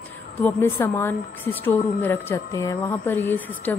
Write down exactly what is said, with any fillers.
तो वो अपने सामान किसी स्टोर रूम में रख जाते हैं। वहाँ पर ये सिस्टम